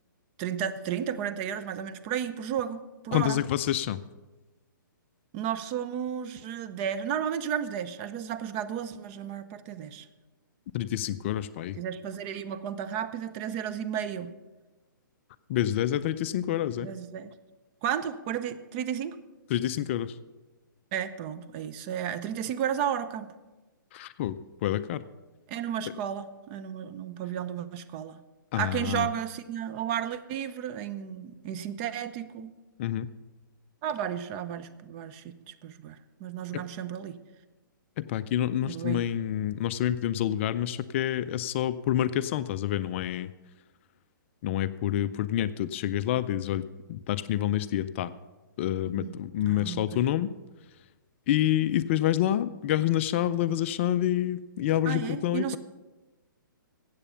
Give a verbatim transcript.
trinta trinta, quarenta euros mais ou menos por aí, por jogo, por Quantas é que hora. vocês são? Nós somos eh, dez. Normalmente jogamos dez. Às vezes dá para jogar doze, mas a maior parte é dez. trinta e cinco euros para Se aí. quiseres fazer aí uma conta rápida, três euros e meio Vezes dez é trinta e cinco euros, é? vezes dez. Quanto? quarenta, trinta e cinco? trinta e cinco euros. É, pronto, é isso. É trinta e cinco euros a hora o campo. Pô, bué da caro. É numa escola, é numa- num pavilhão de uma escola. Há quem Ah, joga assim ao ar livre, em, em sintético. uhum. Há vários, há vários, vários sítios para jogar, mas nós jogamos sempre ali. Epá, aqui no- nós Tudo bem. também, nós também podemos alugar, mas só que é, é só por marcação, estás a ver? Não é, não é por, por dinheiro. Tu chegas lá, dizes, olha, está disponível neste dia, tá. Uh, met- metes lá o teu nome e, e depois vais lá, agarras na chave, levas a chave e, e abres Ah, o é? portão E e não, pá.